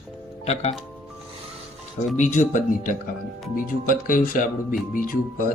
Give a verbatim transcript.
ટકા। હવે બીજું પદની ટકાવારી, બીજું પદ કયું છે આપણું બે, બીજું પદ